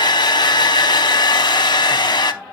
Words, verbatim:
(no speech)